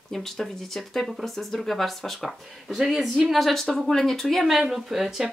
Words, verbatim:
Nie wiem, czy to widzicie, tutaj po prostu jest druga warstwa szkła. Jeżeli jest zimna rzecz, to w ogóle nie czujemy, lub ciepła,